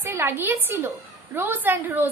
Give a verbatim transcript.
লাগিয়েছিল রোজ অ্যান্ড রোজ